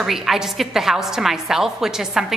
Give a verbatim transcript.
I just get the house to myself, which is something